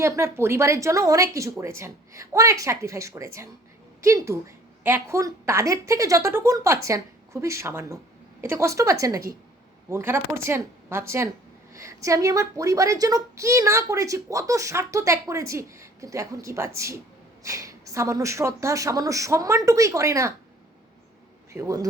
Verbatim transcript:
আপনার পরিবারের জন্য অনেক কিছু করেছেন, অনেক স্যাক্রিফাইস করেছেন, কিন্তু এখন তাদের থেকে যতটুকুন পাচ্ছেন খুবই সামান্য। এতে কষ্ট পাচ্ছেন নাকি? মন খারাপ করছেন? ভাবছেন যে আমি আমার পরিবারের জন্য কি না করেছি, কত স্বার্থ ত্যাগ করেছি, কিন্তু এখন কি পাচ্ছি? সামান্য শ্রদ্ধা, সামান্য সম্মানটুকুই করে না। প্রিয় বন্ধু,